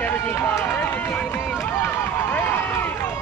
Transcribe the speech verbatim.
Everything